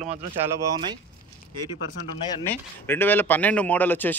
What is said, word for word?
మాత్రం చాలా బాగున్నాయి, ఎయిటీ పర్సెంట్ ఉన్నాయి అన్నీ. రెండు వేల పన్నెండు మోడల్ వచ్చేసి